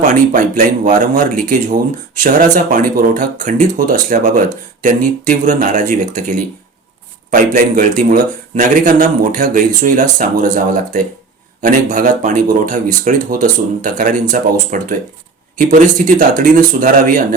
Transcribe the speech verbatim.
पाणी पाईपलाईन वारंवार लिकेज होऊन शहराचा पाणी पुरवठा खंडित होत असल्याबाबत त्यांनी तीव्र नाराजी व्यक्त केली। पाईपलाईन गळतीमुळे नागरिकांना मोठ्या गैरसोयीला सामोरं जावं लागतंय। अनेक भागात पाणी पुरवठा विस्कळीत होत असून तक्रारींचा पाऊस पडतोय। ही परिस्थिती तातडीने सुधारावी